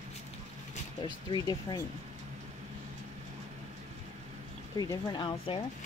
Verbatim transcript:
There's three different three different owls there.